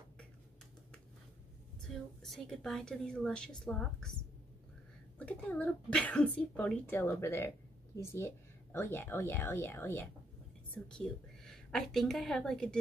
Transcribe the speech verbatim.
to say goodbye to these luscious locks. Look at that little bouncy ponytail over there. You see it? Oh yeah, oh yeah, oh yeah, oh yeah. It's so cute. I think I have like a